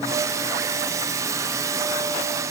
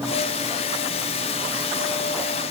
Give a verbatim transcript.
(no speech)